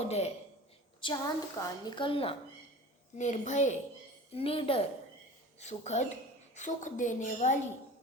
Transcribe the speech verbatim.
उदय, चांद का निकलना, निर्भय, निडर, सुखद, सुख देने वाली,